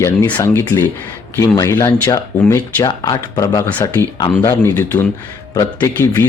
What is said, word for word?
यांनी सांगितले की महिलांच्या उमेदच्या आठ प्रभागासाठी आमदार निधीतून प्रत्येकी वीस